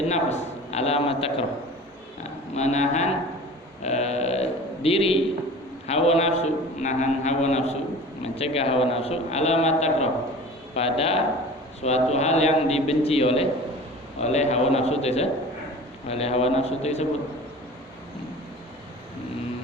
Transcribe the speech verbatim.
nafs ala ma takrah, menahan e, diri hawa nafsu, menahan hawa nafsu, mencegah hawa nafsu ala ma takrah, pada suatu hal yang dibenci oleh oleh hawa nafsu tersebut, oleh hawa nafsu tersebut.